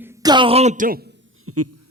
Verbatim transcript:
quarante ans.